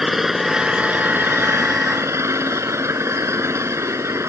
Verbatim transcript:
(no speech)